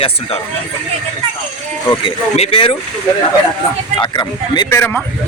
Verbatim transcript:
చేస్తుంటారు. ఓకే, మీ పేరు? అక్రమ్. మీ పేరమ్మా?